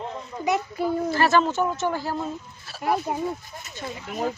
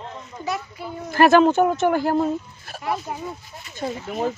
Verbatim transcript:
হ্যাঁ যাবো, চলো চলো হিয়ামনি চলো।